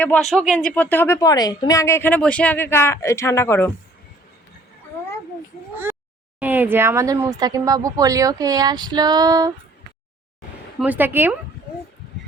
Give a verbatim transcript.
বসো, গেঞ্জি পরতে হবে পরে। তুমি আগে এখানে বসে আগে গা ঠান্ডা করো। এই যে আমাদের মুস্তাকিম বাবু পোলিও খেয়ে আসলো। মুস্তাকিম